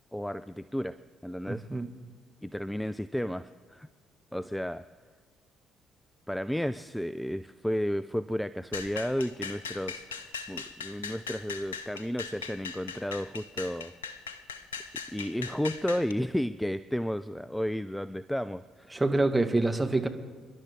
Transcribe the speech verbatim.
o arquitectura, ¿entendés? Uh-huh. Y terminé en sistemas. O sea, para mí es, eh, fue, fue pura casualidad que nuestros, nuestros caminos se hayan encontrado justo y, y justo y, y que estemos hoy donde estamos. Yo creo que filosófica